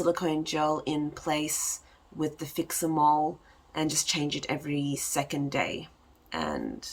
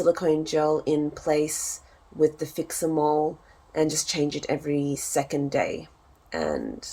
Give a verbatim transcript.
silicone gel in place with the Fix-A-Mole and just change it every second day. And